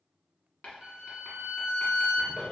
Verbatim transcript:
(no speech)